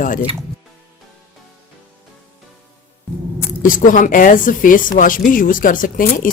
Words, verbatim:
इसको हम as face wash भी यूज कर सकते हैं।